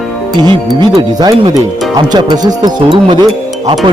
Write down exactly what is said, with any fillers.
तीही विविध डिझाईन मध्ये आमच्या प्रशस्त शोरूम मध्ये आपण